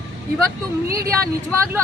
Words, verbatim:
ಇವತ್ತು ಮೀಡಿಯಾ ನಿಜವಾಗ್ಲೂ